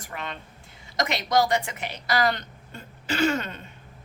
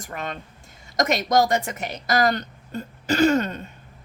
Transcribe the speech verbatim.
wrong. Okay, well, that's okay. Um...